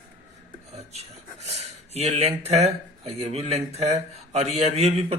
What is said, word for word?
अच्छा, ये लेंथ है, ये भी लेंथ है, और ये अभी अभी